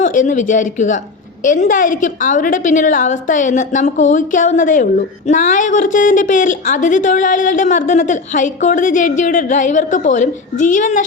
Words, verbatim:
എന്ന് വിചാരിക്കുക. എന്തായിരിക്കും അവരുടെ പിന്നിലുള്ള അവസ്ഥ എന്ന് നമുക്ക് ഊഹിക്കാവുന്നതേ ഉള്ളൂ. നായ കുറിച്ചതിന്റെ പേരിൽ അതിഥി തൊഴിലാളികളുടെ മർദ്ദനത്തിൽ ഹൈക്കോടതി ജഡ്ജിയുടെ ഡ്രൈവർക്ക് പോലും ജീവൻ